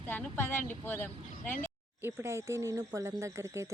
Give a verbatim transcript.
తాను పదండి పోదాం రండి. ఇప్పుడైతే నేను పొలం దగ్గరికి అయితే